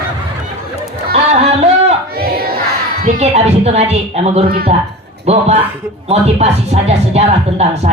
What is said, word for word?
Alhamdulillah. Sedikit habis itu ngaji sama guru kita. Bu, Pak, motivasi saja sejarah tentang saya.